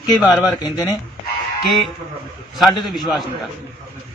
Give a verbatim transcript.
ਕਿ ਵਾਰ-ਵਾਰ ਕਹਿੰਦੇ ਨੇ ਕਿ ਸਾਡੇ ਤੇ ਵਿਸ਼ਵਾਸ ਨਹੀਂ ਕਰਦੇ।